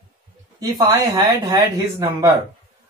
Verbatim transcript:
If I had had his number,